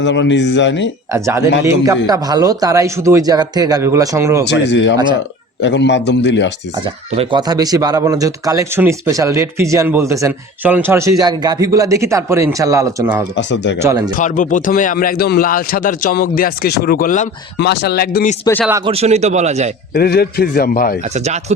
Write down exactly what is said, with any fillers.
আমরা নিজে জানি, আর যাদের লিংক আপটা ভালো তারাই শুধু ওই জায়গা থেকে গাভীগুলো সংগ্রহ করে। জি জি, আমরা এখন মাধ্যম দিলে আসতেছি। আচ্ছা, তবে কথা বেশি বাড়াবো না, যেহেতু কালেকশন স্পেশাল রেড ফিজিয়ান বলতেছেন, চলেন সরাসরি গাভীগুলা দেখি, তারপরে ইনশাআল্লাহ আলোচনা হবে। আচ্ছা চলেন। সর্বপ্রথমে আমরা একদম লাল সাদার চমক দিয়ে আজকে শুরু করলাম, মাশাআল্লাহ একদম স্পেশাল আকর্ষণীয় তো বলা যায়, রেড ফিজিয়ান ভাই। আচ্ছা, জাত